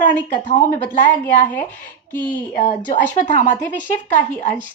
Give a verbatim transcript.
पौराणिक कथाओं में बतलाया गया है कि जो अश्वत्थामा थे वे शिव का ही अंश